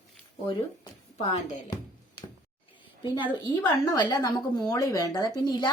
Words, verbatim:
ഒരു പാൻ്റെ ഇല. പിന്നെ അത് ഈ വണ്ണമല്ല നമുക്ക് മോളി വേണ്ടത്. പിന്നെ ഇല